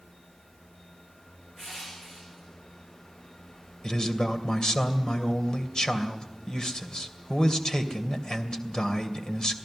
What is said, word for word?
It is about my son, my only child, Eustace, who was taken and died in a